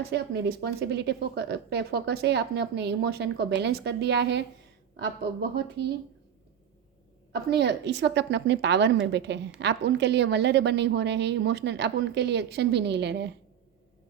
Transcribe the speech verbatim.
से अपनी रिस्पॉन्सिबिलिटी पे फोकस है, आपने अपने इमोशन को बैलेंस कर दिया है, आप बहुत ही अपने इस वक्त अपने अपने पावर में बैठे हैं, आप उनके लिए वल्नरेबल नहीं हो रहे हैं, इमोशनल आप उनके लिए एक्शन भी नहीं ले रहे हैं।